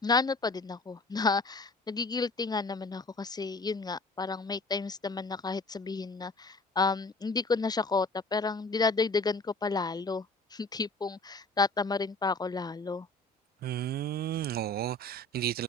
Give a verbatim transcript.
Naano pa din ako, na nagi-guilty nga naman ako kasi yun nga, parang may times naman na kahit sabihin na, um, hindi ko na siya kota parang dinadagdagan ko pa lalo. Yung tipong tatamarin pa ako lalo. Hmm, oo. Hindi